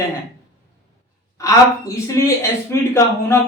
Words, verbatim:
हैं। आप इसलिए स्पीड का होना